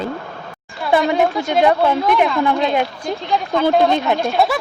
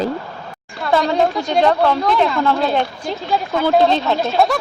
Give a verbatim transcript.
তো আমাদের পুজো দেওয়া কমপ্লিট, এখন আমরা যাচ্ছি কুমোরটুলি ঘাটে।